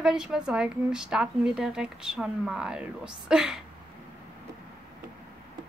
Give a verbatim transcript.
würde ich mal sagen, starten wir direkt schon mal los.